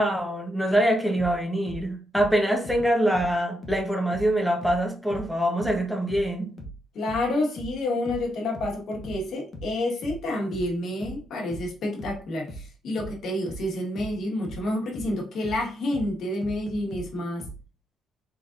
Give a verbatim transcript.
Wow, no sabía que él iba a venir. Apenas tengas la, la información, me la pasas, por favor. Vamos a ese también. Claro, sí, de una yo te la paso porque ese, ese también me parece espectacular. Y lo que te digo, si es en Medellín, mucho mejor porque siento que la gente de Medellín es más